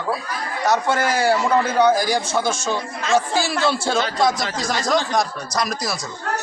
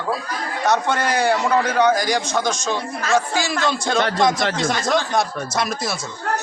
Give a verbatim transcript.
তারপরে মোটামুটি র্যাব সদস্য তিনজন ছিল, পাঁচজন পিছনে ছিল আর সামনে তিনজন ছিল।